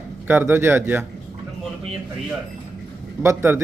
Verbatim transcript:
ਕਰ ਦਿਓ ਜੀ ਅੱਜ ਆ ਮੁੱਲ ਪਝੱਤਰ ਹਜ਼ਾਰ ਬਹੱਤਰ